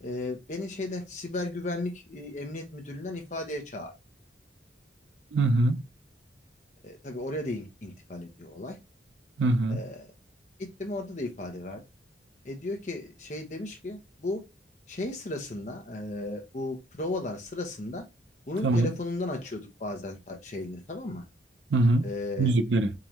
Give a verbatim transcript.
Ee, beni şeyden siber güvenlik e, emniyet müdürlüğünden ifadeye çağır. Hı hı. E, tabii oraya da in- intikal ediyor olay. Hı hı. E, gittim orada da ifade verdim. E, diyor ki şey demiş ki bu şey sırasında e, bu provalar sırasında bunun Tamam. telefonundan açıyorduk bazen ta- şeyleri, tamam mı? Hı hı. E, Müzikleri.